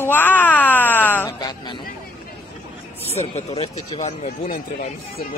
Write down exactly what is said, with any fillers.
Wow! Batman, nu? Sărbătorește ceva nume bune între noi.